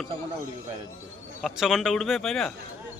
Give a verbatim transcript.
পাঁচ ছ ঘন্টা উড়বে পায়রা। পাঁচ ছ ঘন্টা উড়বে পায়রা?